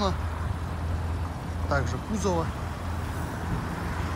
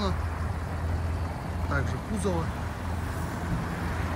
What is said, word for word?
также кузова.